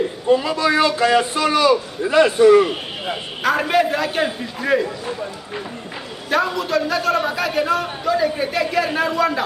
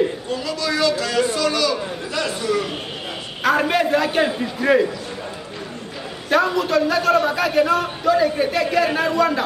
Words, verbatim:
Congo boyo kaya solo, là solo. Armée de laquelle infiltré. Tangu tolinga tolo bakake no, to décréter guerre na Rwanda.